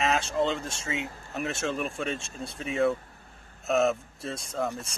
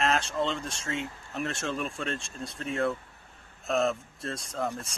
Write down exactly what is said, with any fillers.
ash all over the street. I'm going to show a little footage in this video of just um, it's